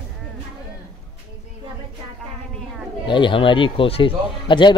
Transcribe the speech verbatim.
यही हमारी कोशिश। अच्छा